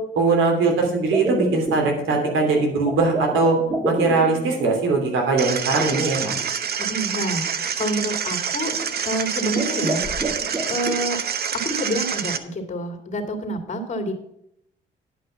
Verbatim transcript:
Penggunaan filter sendiri itu bikin standar kecantikan jadi berubah atau makin realistis nggak sih bagi Kakak zaman sekarang ini ya, Kak? Nah, kalau menurut aku, eee, sebenarnya ya, eee, aku bisa bilang enggak gitu. Nggak tahu kenapa kalau di